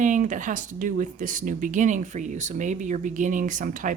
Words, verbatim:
that has to do with this new beginning for you. So maybe you're beginning some type